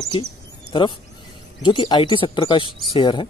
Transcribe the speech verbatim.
की तरफ, जो कि आईटी सेक्टर का शेयर है।